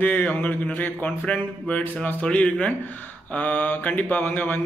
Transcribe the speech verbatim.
அவங்களுக்கு நிறைய confident words எல்லாம் சொல்லியிருக்கிறேன். கண்டிப்பாக அவங்க வந்து